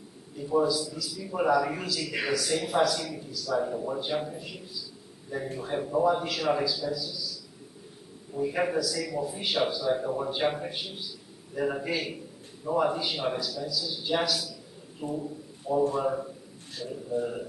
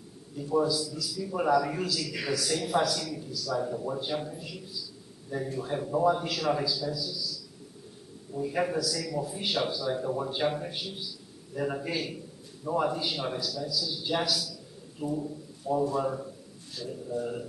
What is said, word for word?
because these people are using the same facilities like the World Championships, then you have no additional expenses. We have the same officials like the World Championships, then again, no additional expenses, just to over uh,